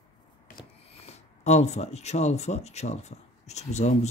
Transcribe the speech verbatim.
Alfa, iki alfa, iki alfa. Üç buzağın bucağı.